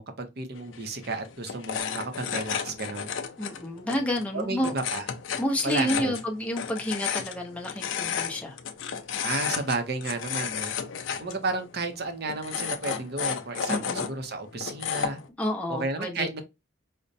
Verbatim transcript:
Kapag feeling mong busy ka at gusto mong makapag-relax, gano'n? Mm. Ah, Or gano'n may mo iba pa? mostly Wala 'yun naman? 'yung 'pag 'yung paghinga talaga malaking tulong siya. Ah, sabagay nga naman 'no. Kumbaga parang kahit saan nga naman sila puwedeng gawin, for example siguro sa opisina, o Oo, kaya naman kahit puwede.